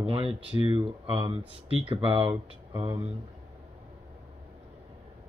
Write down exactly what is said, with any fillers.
I wanted to um, speak about um,